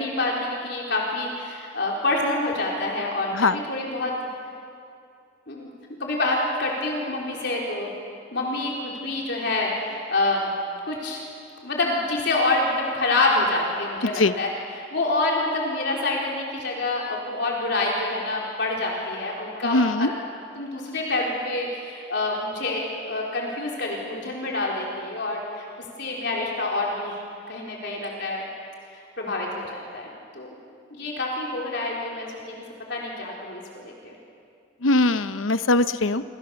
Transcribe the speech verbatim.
नहीं पाती क्योंकि ये काफ़ी अ, पर्सनल हो जाता है और हाँ। कभी थोड़ी बहुत उम, कभी बात करती हूँ मम्मी से तो मम्मी खुद भी जो है अ, कुछ मतलब चीज़ें और मतलब खराब हो जाती है मुझे जी। लगता है। वो और मतलब मेरा साइड लेने की जगह अ, वो और बुराई जो है ना बढ़ जाती है। उनका अ, हुँ। तुम दूसरे पहलू पे अ, मुझे अ, कन्फ्यूज़ कर देती, उलझन में डाल देती है और उससे मेरा रिश्ता और भी कहीं न कहीं लगता है प्रभावित हो जाता है। तो ये काफ़ी हो रहा है तो मैं सोची कि सब पता नहीं क्या करूँ इसको लेके? हुँ, मैं समझ रही हूँ।